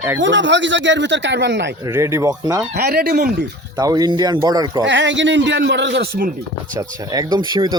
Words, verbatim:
কোনো ভগিজগের ভিতর কারবার নাই। রেডি বকনা? হ্যাঁ রেডি মুন্ডি, তাও ইন্ডিয়ান বর্ডার ক্রস। হ্যাঁ এখানে ইন্ডিয়ান বর্ডার ক্রস মুন্ডি। আচ্ছা আচ্ছা, একদম সীমিত